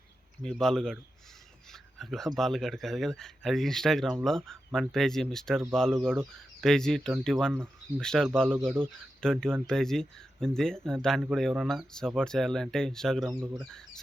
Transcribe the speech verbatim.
మీ బాలుగాడు బాలుగాడు కాదు కదా, అది ఇన్స్టాగ్రామ్లో మన page mister బాలుగాడు page twenty one mister బాలుగాడు twenty one page ఉంది. దాన్ని కూడా ఎవరైనా సపోర్ట్ చేయాలంటే ఇన్స్టాగ్రామ్లో కూడా